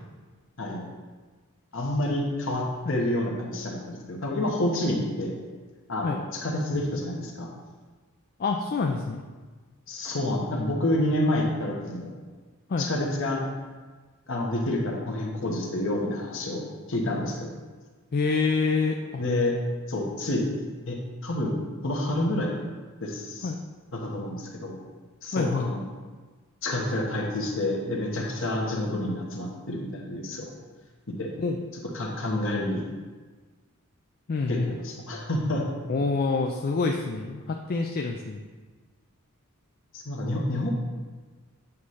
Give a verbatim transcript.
はい。あんまり変わってるような感じしなかったですけど、多分今、ホーチミンって、あの、はい。地下鉄できたじゃないですか。あ、そうなんですね。そうなんだ。僕にねんまえ行った時も、地はい。下鉄が、あの、できるからこの辺工事してるよ、みたいな話を聞いたんですよ。へえ、あ、で、そう、つい、え、多分、この春ぐらいではい。す、だったと思うんですけど、はい、そう、あはい。の、地下鉄が開通して、で、めちゃくちゃ地元民が集まってるみたいなニュースを見て、お、ちょっとか考えにうん、う結構ました。ん。おー、すごいですね。発展してるんですね。そうなんか日本、日本、